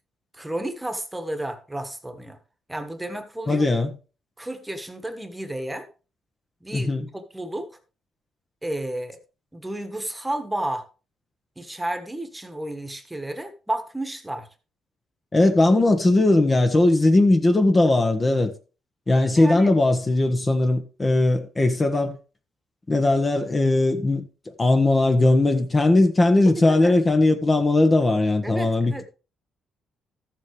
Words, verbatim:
kronik hastalara rastlanıyor. Yani bu demek oluyor Hadi ya. kırk yaşında bir bireye Hı bir hı. topluluk e, duygusal bağ içerdiği için o ilişkilere bakmışlar. Evet, ben bunu hatırlıyorum gerçi. O izlediğim videoda bu da vardı, evet. Yani şeyden de Yani bahsediyordu sanırım. Ee, ekstradan ne derler, e, almalar, gömme, kendi kendi tabii ritüeller tabii. ve kendi yapılanmaları da var yani, Evet tamamen bir evet.